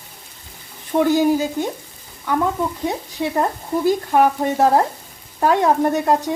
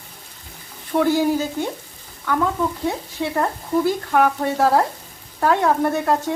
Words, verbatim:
সরিয়ে নিলে কি আমার পক্ষে সেটা খুবই খারাপ হয়ে দাঁড়ায়। তাই আপনাদের কাছে